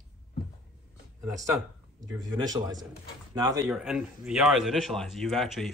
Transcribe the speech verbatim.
And that's done. You've initialized it. Now that your N V R is initialized, you've actually